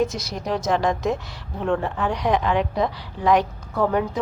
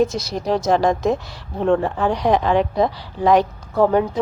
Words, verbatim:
সেটাও জানাতে ভুলো না। আর হ্যাঁ, আরেকটা লাইক কমেন্ট তো